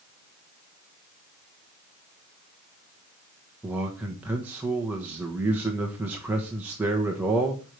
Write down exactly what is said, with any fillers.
Log and pencil is the reason of his presence there at all.